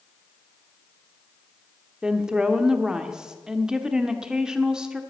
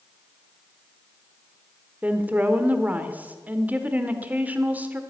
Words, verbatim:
Then throw in the rice and give it an occasional stir.